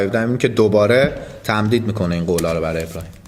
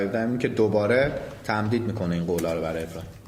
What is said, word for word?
می‌کنه که دوباره تمدید میکنه این قولا رو برای ابراهیم.